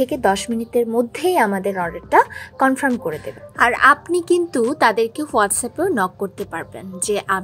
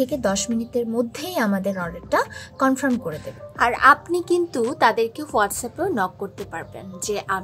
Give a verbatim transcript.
থেকে দশ মিনিটের মধ্যেই আমাদের অর্ডারটা কনফার্ম করে দেবে। আর আপনি কিন্তু তাদেরকে হোয়াটসঅ্যাপেও নক করতে পারবেন যে